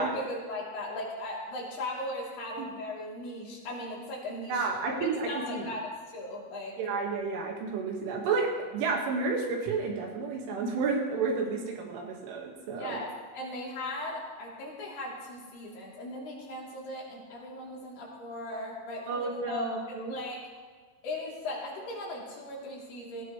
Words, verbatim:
really like that. Like I, like Travelers have a very niche. I mean, it's like a niche. Yeah, I can. It's I can see like that too. Like yeah, yeah, yeah. I can totally see that. But like, yeah, from your description, it definitely sounds worth worth at least a couple episodes. So yes, and they had, I think they had two seasons, and then they canceled it, and everyone was in uproar, right? Oh no! And like, it is. I think they had like two or three seasons.